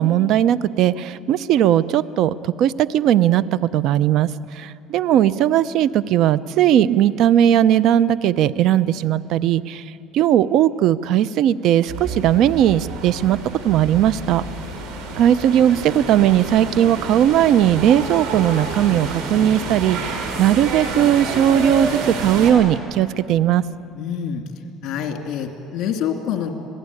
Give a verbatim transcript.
問題なくて、むしろちょっと得した気分になったことがあります。でも忙しい時はつい見た目や値段だけで選んでしまったり、量を多く買いすぎて少しダメにしてしまったこともありました。買いすぎを防ぐために最近は買う前に冷蔵庫の中身を確認したり、なるべく少量ずつ買うように気をつけています。うん。はい。えー冷蔵庫の